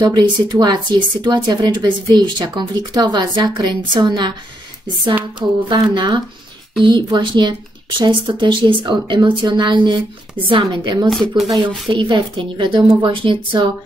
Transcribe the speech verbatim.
dobrej sytuacji. Jest sytuacja wręcz bez wyjścia, konfliktowa, zakręcona, zakołowana i właśnie przez to też jest emocjonalny zamęt. Emocje pływają w te i we w te. Nie wiadomo właśnie co